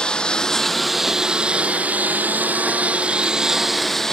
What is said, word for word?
(no speech)